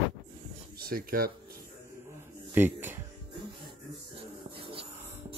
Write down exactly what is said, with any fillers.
C quatre Peak.